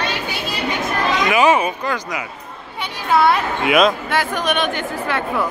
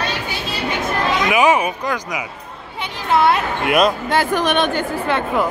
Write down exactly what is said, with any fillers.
Are you taking a picture of us? No, of course not. Can you not? Yeah. That's a little disrespectful.